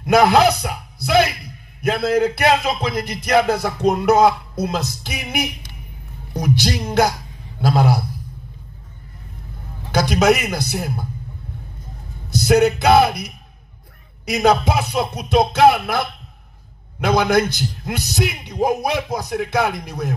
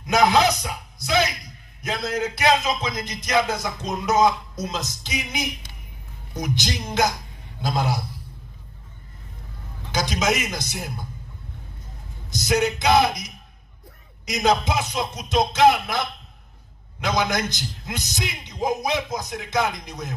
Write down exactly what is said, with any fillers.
na hasa zaidi yanaelekezwa kwenye jitihada za kuondoa umaskini, ujinga na maradhi. Katiba hii inasema serikali inapaswa kutokana na wananchi. Msingi wa uwepo wa serikali ni wewe.